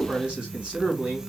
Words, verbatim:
price is considerably